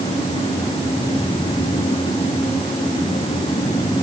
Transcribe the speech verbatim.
(no speech)